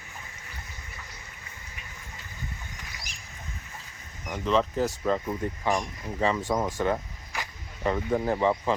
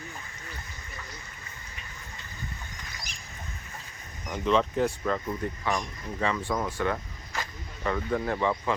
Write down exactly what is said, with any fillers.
દ્વારકેશ પ્રાકૃતિક ફાર્મ, ગામ સણોસરા, હળદરને બાફા